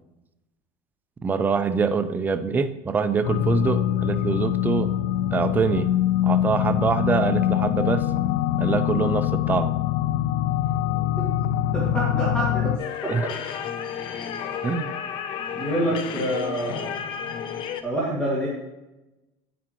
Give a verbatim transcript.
مرة واحد ياكل يا ابن ايه مرة واحد بياكل فستق، قالت له زوجته اعطني، اعطاها حبة واحدة، قالت له حبة بس، قال لها كلهم نفس الطعم. بيقول لك آه، واحد بلدي